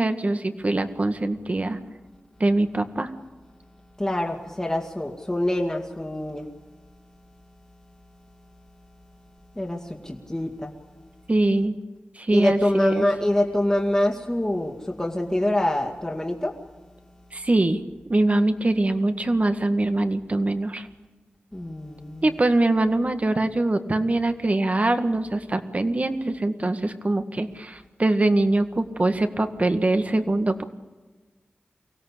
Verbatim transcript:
yo sí fui la consentida de mi papá. Claro, pues era su, su nena, su niña. Era su chiquita. Sí, sí. ¿Y de tu mamá, es. y de tu mamá su, su consentido era tu hermanito? Sí, mi mami quería mucho más a mi hermanito menor. Mm. Y pues mi hermano mayor ayudó también a criarnos, a estar pendientes, entonces como que desde niño ocupó ese papel del segundo papá.